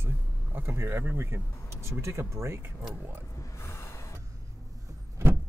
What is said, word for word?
I'll come here every weekend. Should we take a break or what?